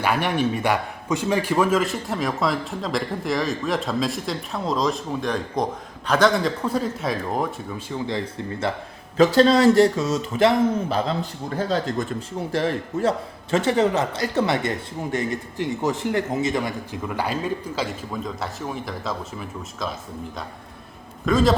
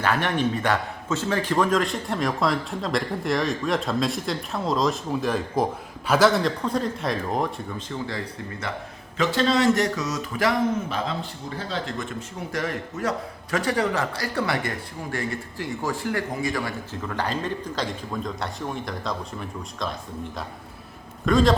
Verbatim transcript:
난향입니다. 보시면 기본적으로 시스템 에어컨 천정 매립형 되어 있고요. 전면 시스템 창으로 시공되어 있고, 바닥은 이제 포세린 타일로 지금 시공되어 있습니다. 벽체는 이제 그 도장 마감식으로 해가지고 좀 시공되어 있고요. 전체적으로 깔끔하게 시공되어 있는 게 특징이고, 실내 공기 정화 특징으로 라인 매립등까지 기본적으로 다 시공이 되어 있다 보시면 좋으실 것 같습니다. 그리고 이제